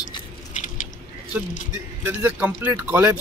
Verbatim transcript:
So th that is a complete collapse.